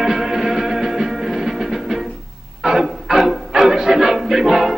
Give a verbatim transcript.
Out, out, out, it's a lovely walk.